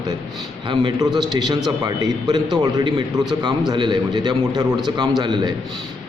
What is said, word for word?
हा मेट्रोचा स्टेशनचा पार्ट आहे. इथपर्यंत ऑलरेडी मेट्रोचं काम झालेलं आहे, म्हणजे त्या मोठ्या रोडचं काम झालेलं आहे.